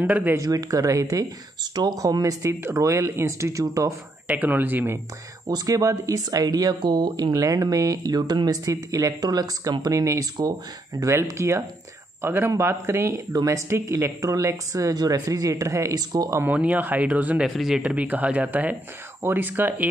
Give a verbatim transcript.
Under graduate कर रहे थे स्टॉकहोम में स्थित रॉयल इंस्टीट्यूट ऑफ टेक्नोलॉजी में। उसके बाद इस आइडिया को इंग्लैंड में ल्यूटन में स्थित इलेक्ट्रोलक्स कंपनी ने इसको डेवलप किया। अगर हम बात करें डोमेस्टिक इलेक्ट्रोलक्स जो रेफ्रिजरेटर है, इसको अमोनिया हाइड्रोजन रेफ्रिजरेटर भी कहा जाता है और इसका एक